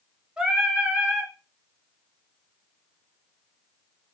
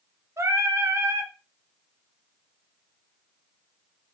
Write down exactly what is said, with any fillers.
(no speech)